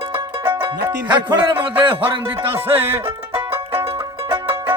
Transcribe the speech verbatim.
এখনের মধ্যে হরেন দিতাছে